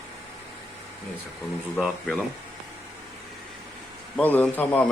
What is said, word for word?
Neyse konumuzu dağıtmayalım. Balığın tamamen